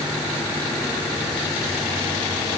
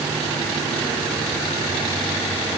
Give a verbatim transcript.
(no speech)